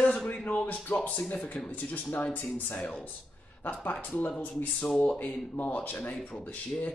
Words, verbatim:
Sales agreed in August dropped significantly to just nineteen sales. That's back to the levels we saw in March and April this year.